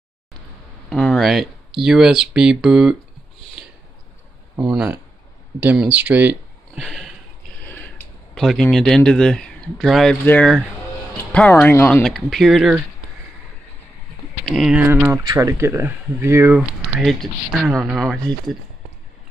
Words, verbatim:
Alright, U S B boot. I want to demonstrate plugging it into the drive there, powering on the computer, and I'll try to get a view. I hate to, I don't know, I hate to